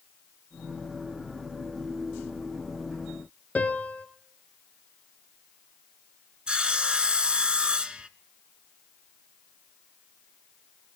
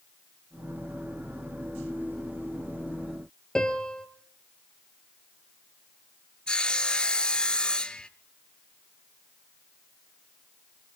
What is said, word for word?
(no speech)